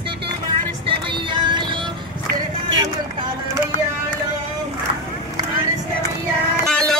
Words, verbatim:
Maris de Villalo,